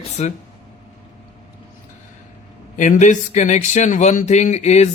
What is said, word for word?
In this connection, one thing is